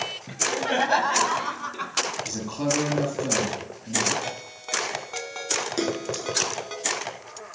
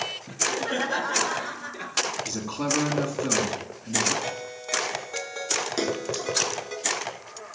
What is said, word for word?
He's a clever enough film.